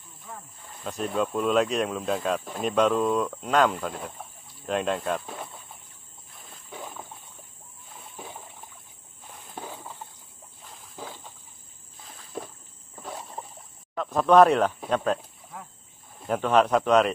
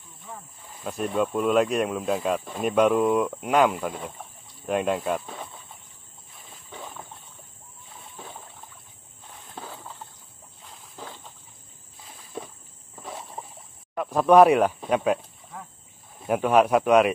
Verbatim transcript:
Masih dua puluh lagi yang belum diangkat. Ini baru enam tadi tuh yang diangkat. Satu hari lah nyampe. Hah? Satu hari, satu hari.